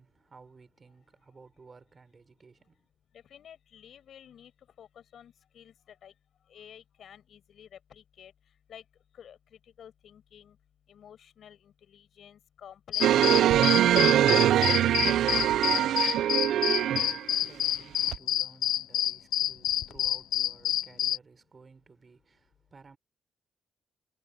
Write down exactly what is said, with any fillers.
how we think about work and education. Definitely, we'll need to focus on skills that I, A I can easily replicate, like cr- critical thinking, emotional intelligence, complex problem solving. The ability to learn and uh, reskill throughout your career is going to be paramount.